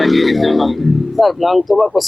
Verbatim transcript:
Claro, nang tuwa ko